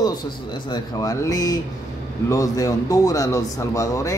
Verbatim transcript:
todos esos, esos de jabalí, los de Honduras, los salvadoreños.